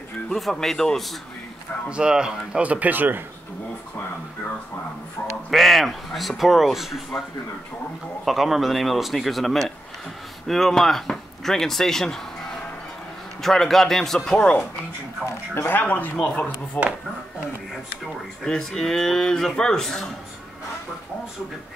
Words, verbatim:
Who the fuck made those? That was, uh, that was the picture. Bam! Sapporos. Fuck, I'll remember the name of those sneakers in a minute. You know my drinking station. Tried a goddamn Sapporo. Never had one of these motherfuckers before. This is the first.